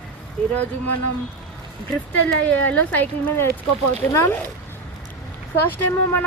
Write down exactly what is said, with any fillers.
ఈరోజు మనం డ్రిఫ్ట్ ఎలా చేయాలో సైకిల్ మీద నేర్చుకోపోతున్నాం. ఫస్ట్ ఏమో మనం